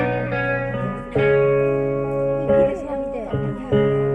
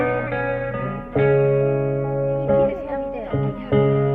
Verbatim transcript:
(no speech)